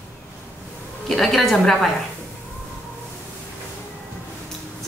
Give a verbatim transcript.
Kira-kira jam berapa ya?